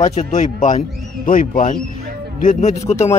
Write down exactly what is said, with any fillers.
face doi bani, doi bani. Noi discutăm